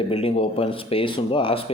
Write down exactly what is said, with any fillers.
building open space ఉందో ఆ space